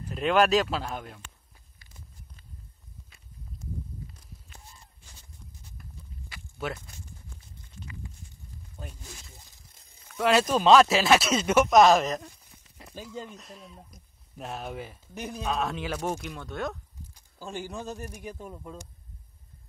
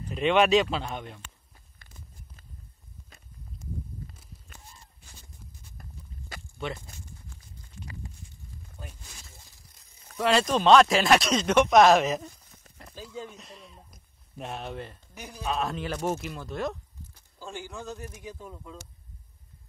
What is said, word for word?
રેવા દે પણ આવે એમ બોરે પણ તું માથે નાખીશ ડોપા આવે લઈ જાવી ના આવે આની એલા બહુ કિંમત હોય ઓલી નો તો તે દી કે તો પડો